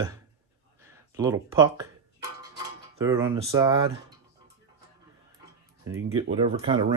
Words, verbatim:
the little puck, throw it on the side, and you can get whatever kind of